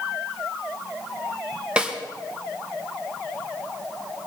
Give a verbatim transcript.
(no speech)